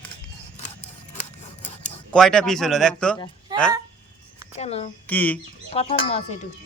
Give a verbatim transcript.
কয়টা পিস হলো দেখ তো? হ্যাঁ কেন কি কথার মাছ এটু